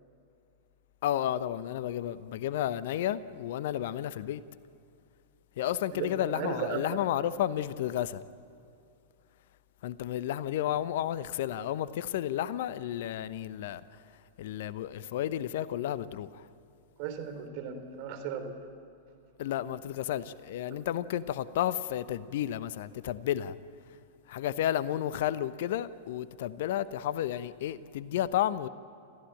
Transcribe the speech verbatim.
اه اه طبعا انا بجيبها بجيبها نيه وانا اللي بعملها في البيت. هي اصلا كده كده اللحمه اللحمه معروفه مش بتتغسل. فانت من اللحمه دي اقعد اقعد تغسلها. اول ما بتغسل اللحمه ال- يعني ال- ال- الفوائد اللي فيها كلها بتروح. كويس انك قلت لي، انا اغسلها بكره. لا ما بتتغسلش، يعني انت ممكن تحطها في تتبيله مثلا، تتبلها حاجه فيها ليمون وخل وكده، وتتبلها تحافظ يعني ايه، تديها طعم